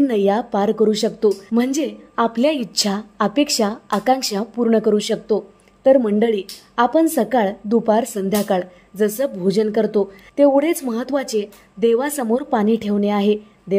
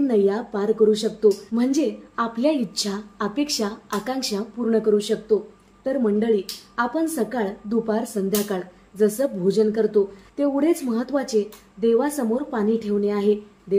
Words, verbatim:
नैया पार करू शकतो, म्हणजे आपल्या इच्छा, अपेक्षा, आकांक्षा पूर्ण करू शकतो. तर मंडळी, आपण सकाळ, दुपार, संध्याकाळ जसं भोजन करतो तेवढेच महत्वाचे देवासमोर पाणी ठेवणे आहे.